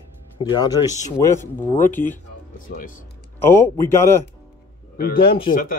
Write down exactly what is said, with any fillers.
DeAndre Swift, rookie. That's nice. Oh, we got a redemption. Set that